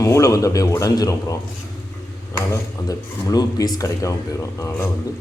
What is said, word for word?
மூளை வந்து அப்படியே உடஞ்சிரும். அப்புறம் அதனால் அந்த முழு பீஸ் கிடைக்காம போயிடும். அதனால் வந்து